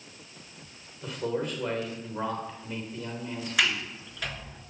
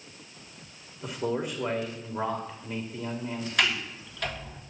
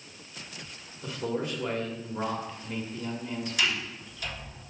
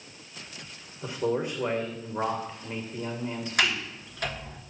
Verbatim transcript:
The floor swayed and rocked beneath the young man's feet.